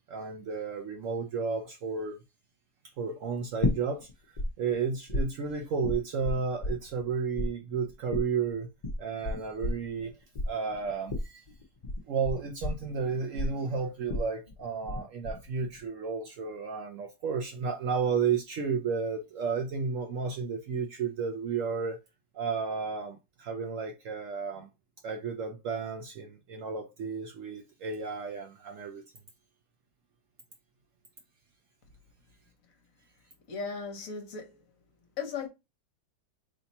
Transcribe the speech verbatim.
and uh, remote jobs or or on-site jobs. It's it's really cool. It's a it's a very good career and a very um, well. It's something that it, it will help you like uh, in a future also, and of course not nowadays too. But uh, I think mo- most in the future that we are um having like a, a good advance in in all of this with A I and and everything. Yes, it's it's like